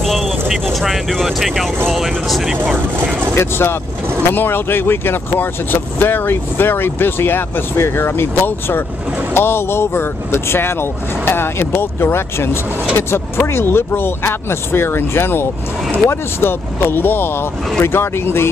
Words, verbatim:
flow of people trying to uh, take alcohol into the city park. It's uh, Memorial Day weekend, of course. It's a very, very busy atmosphere here. I mean, boats are all over the channel uh, in both directions. It's a pretty liberal atmosphere in general. What is the, the law regarding the